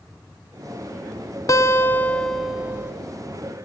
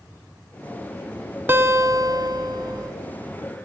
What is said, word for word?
(no speech)